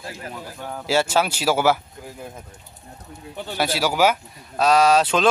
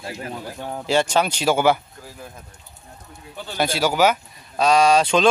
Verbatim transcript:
Ya chang chi dok ba. Chang chi dok ba. Ah solo